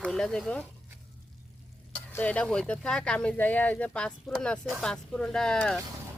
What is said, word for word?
গলা যাব। তো এটা হইতে থাক, আমি যাইয়া এই যে পাঁচফোড়ন আছে পাঁচফোড়নটা